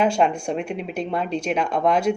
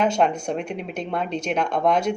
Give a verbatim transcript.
શાંતિ સમિતિની મિટિંગમાં ડીજેના અવાજ